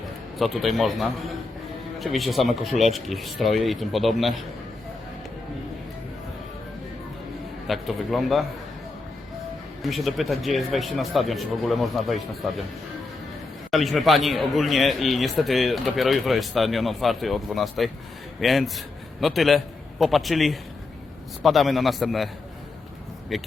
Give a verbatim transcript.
co tutaj można. Oczywiście same koszuleczki, stroje i tym podobne. Tak to wygląda. Musimy się dopytać, gdzie jest wejście na stadion, czy w ogóle można wejść na stadion. Pytaliśmy pani ogólnie i niestety dopiero jutro jest stadion otwarty o dwunastej, więc no tyle. Popatrzyli, spadamy na następne